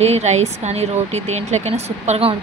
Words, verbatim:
Rice కానీ రోటీ దేంట్లోకైనా సూపర్గా ఉంటుంది.